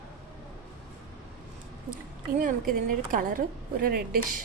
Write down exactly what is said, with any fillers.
ഇനി നമുക്കിതിൻ്റെ ഒരു കളറ് ഒരു റെഡിഷ്